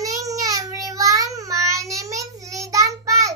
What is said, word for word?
Good morning everyone, my name is Lidan Pal.